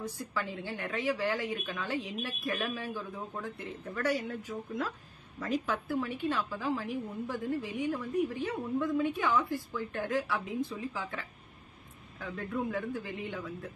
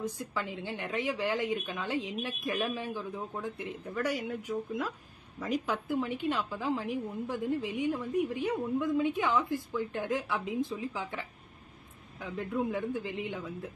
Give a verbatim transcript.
Visit பண்ணிருங்க. நிறைய வேலை இருக்கனால என்ன கிழமைங்கிறதோ கூட தெரியும். இதை விட என்ன ஜோக்குன்னா, மணி பத்து மணிக்கு நான் அப்பதான் மணி ஒன்பதுன்னு வெளியில வந்து இவர் ஏன் ஒன்பது மணிக்கு ஆபீஸ் போயிட்டாரு அப்படின்னு சொல்லி பாக்குறேன். பெட்ரூம்ல இருந்து வெளியில வந்து